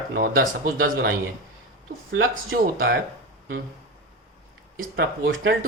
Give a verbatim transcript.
नौ दस, सपोज दस बनाई है, तो फ्लक्स जो होता है इज प्रोपोर्शनल टू